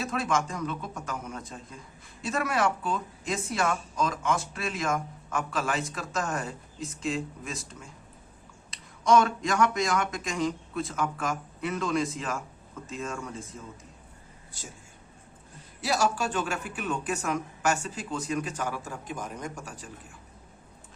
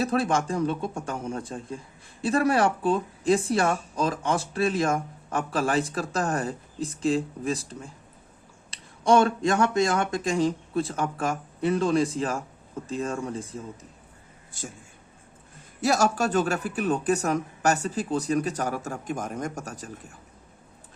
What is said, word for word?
थोड़ी बातें हम लोग को पता होना चाहिए। इधर में आपको एशिया और ऑस्ट्रेलिया आपका लाइज करता है इसके वेस्ट में, और यहाँ पे यहाँ पे कहीं कुछ आपका इंडोनेशिया होती है और मलेशिया होती है। चलिए, ये आपका ज्योग्राफिकल लोकेशन पैसिफिक ओशियन के चारों तरफ के बारे में पता चल गया।